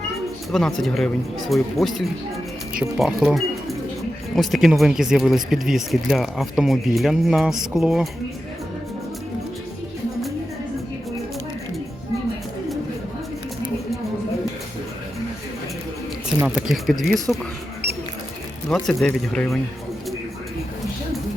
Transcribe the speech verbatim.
дванадцять гривень свою постіль, щоб пахло. Ось такі новинки з'явились, підвіски для автомобіля на скло. Ціна таких підвісок двадцять дев'ять гривень.